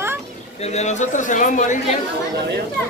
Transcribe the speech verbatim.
El de nosotros se va a morir ya.